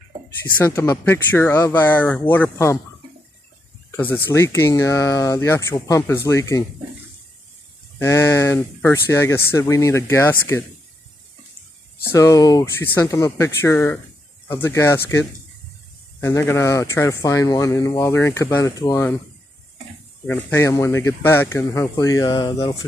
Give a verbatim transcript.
She sent them a picture of our water pump because it's leaking. Uh, the actual pump is leaking. And Percy, I guess, said we need a gasket. So she sent them a picture of the gasket, and they're gonna try to find one. And while they're in Cabanatuan, we're gonna pay them when they get back, and hopefully uh, that'll